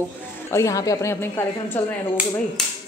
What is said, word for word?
और यहाँ पे अपने अपने कार्यक्रम चल रहे हैं लोगों के भाई।